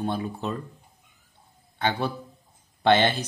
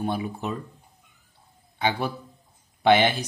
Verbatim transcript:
তোমালোকৰ আগত পাই আহিছে